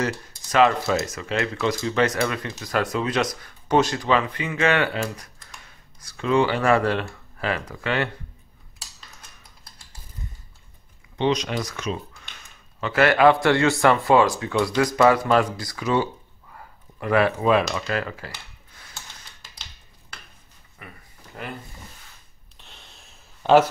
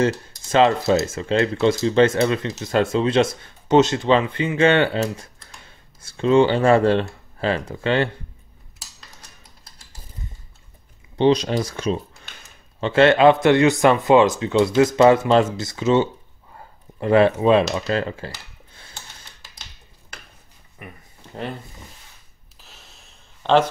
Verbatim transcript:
the surface, okay, because we base everything to surface. So we just push it one finger and screw another hand, okay, push and screw. Okay, after use some force, because this part must be screwed well, okay, okay. Okay. As